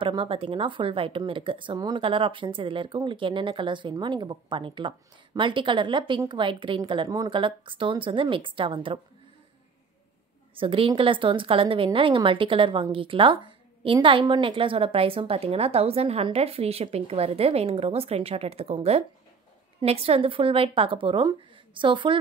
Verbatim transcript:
அப்புறமா பார்த்தீங்கன்னா ஃபுல் ஒயிட்டும் இருக்குது. ஸோ மூணு கலர் ஆப்ஷன்ஸ் இதில் இருக்குது. உங்களுக்கு என்னென்ன கலர்ஸ் வேணுமோ நீங்கள் புக் பண்ணிக்கலாம். மல்டி கலரில் பிங்க், ஒயிட், க்ரீன் கலர் மூணு கலர் ஸ்டோன்ஸ் வந்து மிக்ஸ்டாக வந்துடும். ஸோ க்ரீன் கலர் ஸ்டோன்ஸ் கலந்து வேணுன்னா நீங்கள் மல்டி கலர் வாங்கிக்கலாம். இந்த ஐம்பொன் நெக்லஸோட ப்ரைஸும் பார்த்தீங்கன்னா தௌசண்ட் ஹண்ட்ரட் ஃப்ரீ ஷிப்பிங்க்கு வருது. வேணுங்கிறவங்க ஸ்க்ரீன்ஷாட் எடுத்துக்கோங்க. நெக்ஸ்ட் வந்து ஃபுல் ஒயிட் பார்க்க போகிறோம். So full